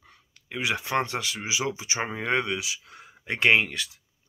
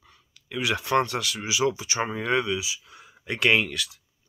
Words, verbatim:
It was a fantastic result for Tranmere Rovers against